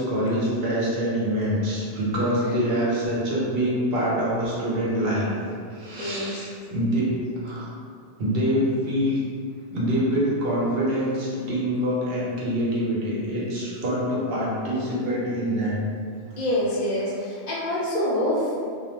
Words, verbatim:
college fest and events because they are such a big part of student life. They, they feel they build confidence, teamwork, and creativity. It's fun to participate in them. Yes, yes. And also, f-